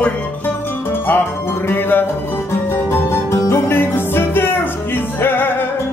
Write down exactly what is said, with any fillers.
à corrida, domingo se Deus quiser.